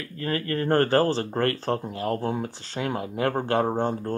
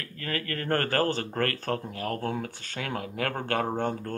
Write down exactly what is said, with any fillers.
You know, you know, that was a great fucking album. It's a shame I never got around to doing